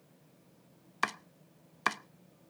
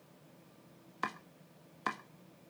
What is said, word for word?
(no speech)